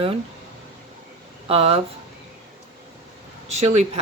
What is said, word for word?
of chili powder.